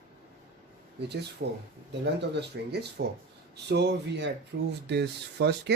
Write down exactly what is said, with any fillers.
which is four. The length of the string is four. So we had proved this first case.